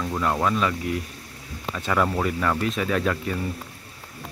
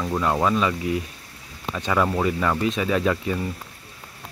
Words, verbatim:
Gunawan lagi acara Maulid Nabi, saya diajakin